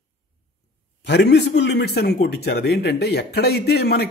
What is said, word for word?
Permissible limits అని ఇంకోటి ఇచ్చారు. అదేంటంటే ఎక్కడైతే మనకి